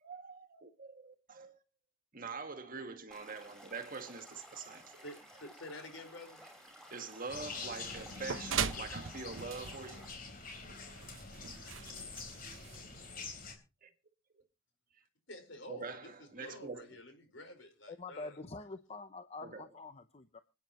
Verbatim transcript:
No, I would agree with you on that one. But that question is the same. Say, say that again, brother. Is love like affection? Like I feel love for you? You can't say, oh, okay. this is next one right here. Let me grab it. Like, hey, my bad. The same respond. I, I, okay. My phone had tweaked up.